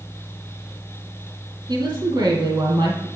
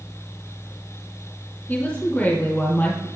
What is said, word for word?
He listened gravely while Mike